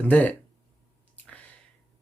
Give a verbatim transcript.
근데